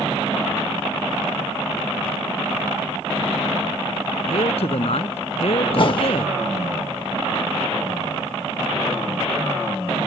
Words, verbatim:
Hair to the night, hair to the head.